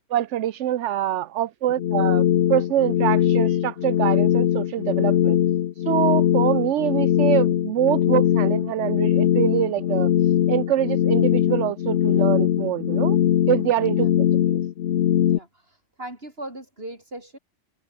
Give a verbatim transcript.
while traditional uh, offers uh, personal interaction, structured guidance, and social development. So for me, we say both works hand in hand, and re- it really like uh, encourages individual also to learn more. You know, if they are into both the things. Yeah. Thank you for this great session.